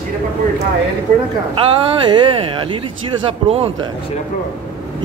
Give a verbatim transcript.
Tira pra cortar ela e pôr na caixa. Ah, é. Ali ele tira já pronta. Tira pronta.